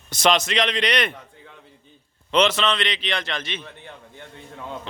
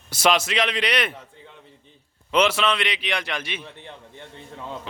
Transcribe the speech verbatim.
ਸਤਿ ਸ੍ਰੀ ਅਕਾਲ ਵੀਰੇ। ਸਤਿ ਸ੍ਰੀ ਅਕਾਲ ਵੀਰ ਜੀ। ਹੋਰ ਸੁਣਾਓ ਵੀਰੇ, ਕੀ ਹਾਲ ਚਾਲ ਜੀ? ਵਧੀਆ ਵਧੀਆ, ਤੁਸੀਂ ਸੁਣਾਓ।